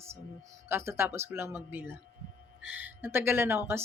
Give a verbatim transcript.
So, katatapos ko lang magbilang. Natagalan ako kasi